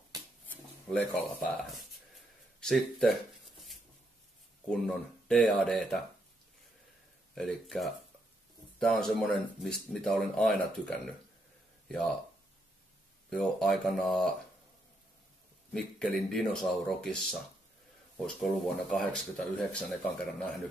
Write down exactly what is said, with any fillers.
lekalla päähän. Sitten kunnon D A D:tä. Eli tää on semmonen, mitä olen aina tykännyt. Ja jo aikanaan Mikkelin Dinosaurokissa, olisiko ollut vuonna kahdeksankymmentäyhdeksän ekan kerran nähnyt